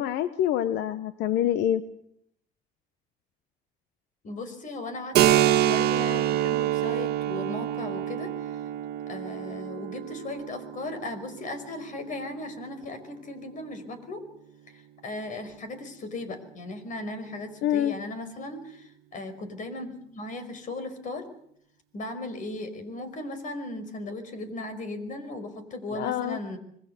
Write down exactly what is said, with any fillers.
معاكِ والّا هتعملي إيه؟ بُصّي، هو أنا قعدت أدوّر شوية في كام website وموقع وكده، آآ وجِبت شوية أفكار. آآ بُصّي، أسهل حاجة يعني عشان أنا في أكل كتير جدًا مش باكله، آآ الحاجات السوتيه بقى. يعني إحنا هنعمل حاجات سوتيه. إمم. يعني أنا مثلًا آآ كنت دايمًا باخد معايا في الشغل فطار. باعمل إيه، ممكن مثلًا ساندوتش جبنة عادي جدًا وباحط جواه آه. مثلًا